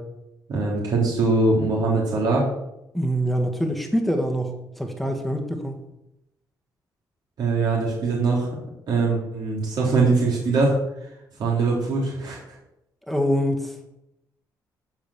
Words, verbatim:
Ähm, kennst du Mohamed Salah? Mm, Ja, natürlich. Spielt er da noch? Das habe ich gar nicht mehr mitbekommen. Äh, ja, der spielt noch. Ähm, das ist auch mein Lieblingsspieler von Liverpool. Und